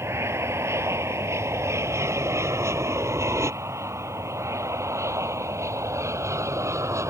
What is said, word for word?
(no speech)